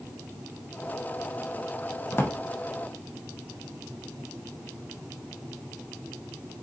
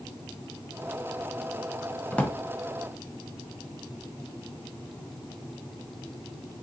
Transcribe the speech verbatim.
(no speech)